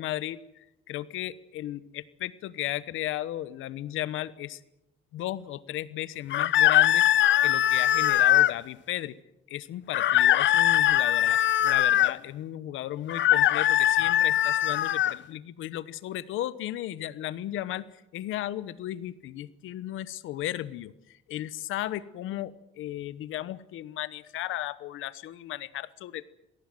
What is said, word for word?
Madrid, creo que el efecto que ha creado Lamine Yamal es dos o tres veces más grande que lo que ha generado Gavi Pedri. Es un partido, es un jugadorazo, la verdad, es un jugador muy completo que siempre está sudándose por el equipo. Y lo que sobre todo tiene Lamine Yamal es algo que tú dijiste, y es que él no es soberbio. Él sabe cómo, eh, digamos que manejar a la población y manejar sobre